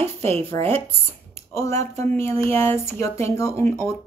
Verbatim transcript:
My favorites, Hola Familias, yo tengo un